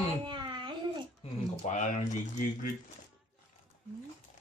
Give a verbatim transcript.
Hmm, kepala yang gigit.